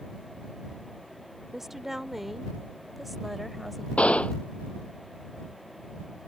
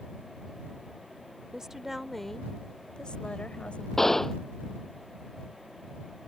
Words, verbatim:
Mister Dalmain, this letter has a